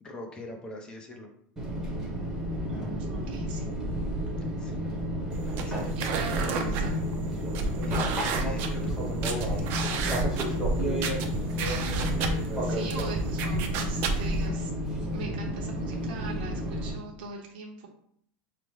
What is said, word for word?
rockera, por así decirlo. Ok, sí. Sí, o de tus favoritas, que digas, me encanta esa música, la escucho todo el tiempo.